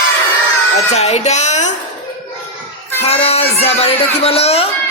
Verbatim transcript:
আচ্ছা এটা খারা জাবার, এটা কি বলো?